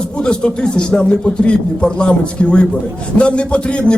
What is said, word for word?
Буде сто тисяч, нам не потрібні парламентські вибори. Нам не потрібні